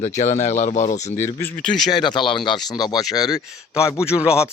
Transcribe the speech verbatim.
Gələn ayaqları var olsun deyir. Biz bütün şəhid ataların qarşısında baş əyirik. Day bu gün rahat